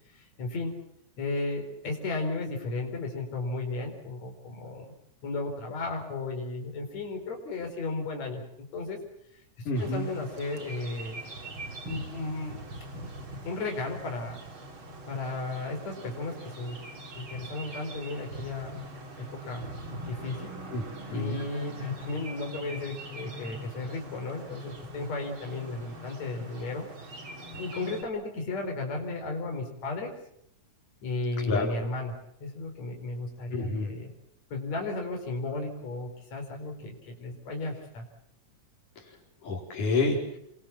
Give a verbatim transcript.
En fin, eh, este año es diferente, me siento muy bien, tengo como un nuevo trabajo y, en fin, creo que ha sido un buen año. Entonces, estoy pensando Ujú. en hacer eh, un, un regalo para, para estas personas que se interesaron tanto en mí en aquella época difícil. Ujú. Y pues, también no te voy a decir que, que- que soy rico, ¿no? Entonces, pues tengo ahí también el instante del dinero. Y concretamente quisiera regalarle algo a mis padres y a mi Claro. hermana. Eso es lo que me, me gustaría Ujú. que, pues, darles algo simbólico, o quizás algo que, que les vaya a gustar. Okey.